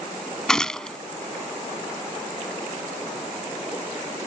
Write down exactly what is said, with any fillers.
(no speech)